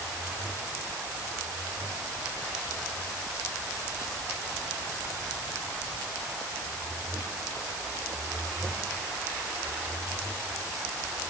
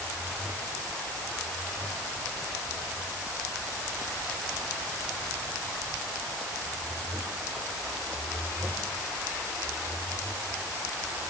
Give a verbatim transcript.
(no speech)